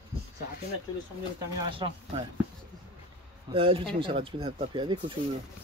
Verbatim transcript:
ساعتين تجلسهم ديال الثامنة عشرة. اه جبت مسافة جبت هاد الطابية هذيك وشو